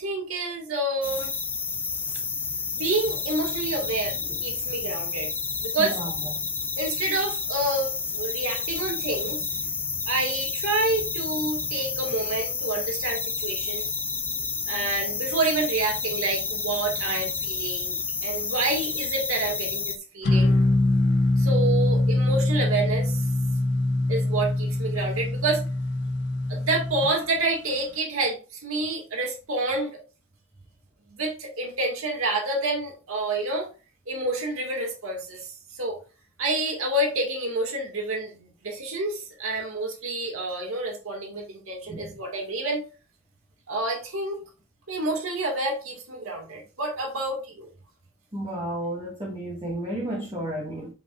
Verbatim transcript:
think is uh, being emotionally aware keeps me grounded, because yeah. instead of uh, reacting on things, I try to take a moment to understand situations, and before even reacting, like what I am feeling and why is it that I'm getting this feeling. So emotional awareness is what keeps me grounded, because the pause that I take, it helps me respond with intention rather than uh, you know emotion driven responses. So I avoid taking emotion driven decisions. I am mostly uh, you know responding with intention is what I believe in. uh, I think emotionally aware keeps me grounded. What about you? Wow, that's amazing. Very mature, I mean.